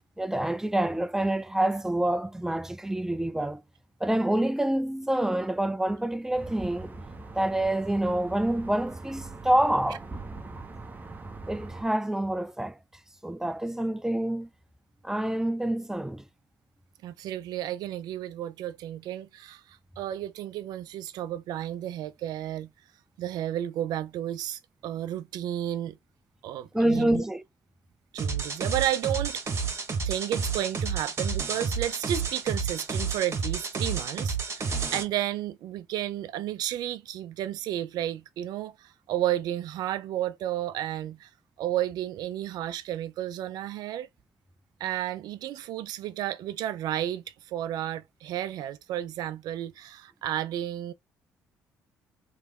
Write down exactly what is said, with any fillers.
you know, the anti-dandruff, and it has worked magically really well. But I'm only concerned about one particular thing, that is, you know, when once we stop, it has no more effect. So that is something I am concerned. Absolutely, I can agree with what you're thinking. Uh, you're thinking once we stop applying the hair care, the hair will go back to its uh, routine of Original being state. changes. Yeah, but I don't think it's going to happen because let's just be consistent for at least three months and then we can initially keep them safe, like, you know, avoiding hard water and avoiding any harsh chemicals on our hair and eating foods which are which are right for our hair health. For example, adding